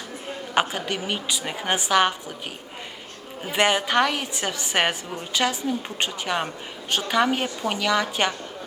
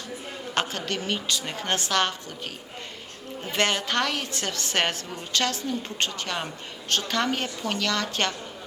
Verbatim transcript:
академічних на Заході, вертається все з величезним почуттям, що там є поняття